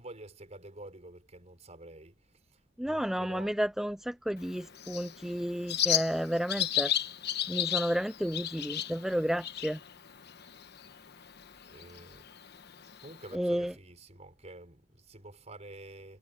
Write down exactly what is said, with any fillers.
voglio essere categorico perché non saprei. No, Eh, no, ma però mi hai dato un sacco di spunti che veramente mi sono veramente utili, davvero grazie. eh, comunque penso sia E fighissimo, che si può fare